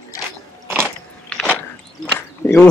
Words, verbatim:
Eu